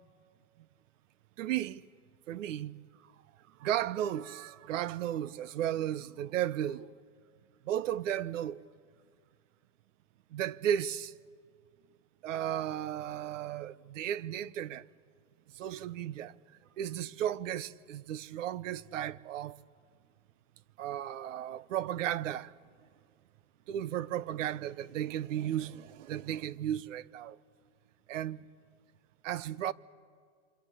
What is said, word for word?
To me, for me, God knows. God knows as well as the devil. Both of them know that this, uh, the, the internet, social media, is the strongest is the strongest type of uh, propaganda tool for propaganda that they can be used that they can use right now. And as you probably